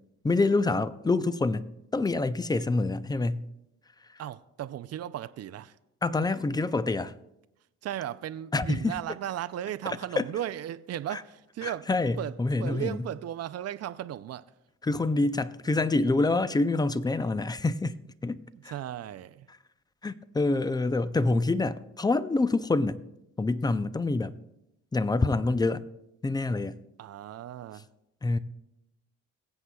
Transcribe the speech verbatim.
ไม่ใช่ลูกสาวลูกทุกคนนะต้องมีอะไรพิเศษเสมออะใช่ไหมอ้าวแต่ผมคิดว่าปกตินะอ้าวตอนแรกคุณคิดว่าปกติอ่ะใช่แบบเป็นผู้หญิงน่ารักน่ารักเลยทำขนมด้วยเอเห็นปะที่แบบใช่เปิดผมเห็นเปิดเรื่องผมเห็นเปิดตัวมาครั้งแรกทำขนมอ่ะคือคนดีจัดคือซันจิรู้แล้วว่าชีวิตมีความสุขแน่นอนอ่ะ ใช่เออเออแต่แต่ผมคิดอ่ะเพราะว่าลูกทุกคนอ่ะของบิ๊กมัมมันต้องมีแบบอย่างน้อยพลังต้องเยอะอะแน่ๆเลยอ่ะอ่าเออ